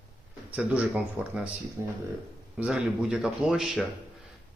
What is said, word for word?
Це дуже комфортне освітлення. Взагалі будь-яка площа